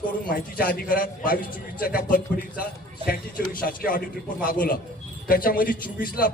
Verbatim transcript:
करून माहितीच्या अधिकारात बावीस चोवीसच्या त्या पतफडीचा शहाऐंशी चोवीस शासकीय ऑडिट रिपोर्ट मागवला. त्याच्यामध्ये चोवीसला